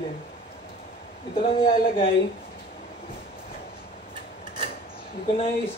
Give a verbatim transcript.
Ito lang ilalagay. Hindi ko na